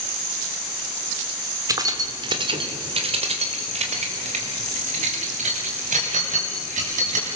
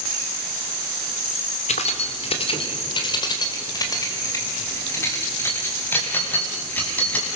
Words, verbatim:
(no speech)